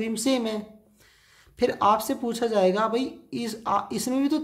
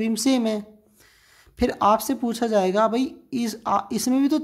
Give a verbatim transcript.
Same है। फिर आपसे पूछा जाएगा भाई इस इसमें भी तो